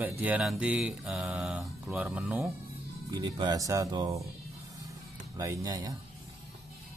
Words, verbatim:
Dia nanti uh, keluar menu, pilih bahasa atau lainnya ya.